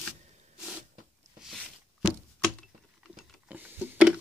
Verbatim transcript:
(no speech)